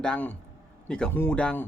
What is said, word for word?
ดังนี่ก็หูดัง